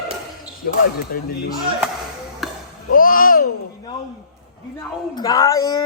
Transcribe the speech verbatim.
Gawa, gitar ni Louie. Oh! Ginaw! Ginaw! Kain!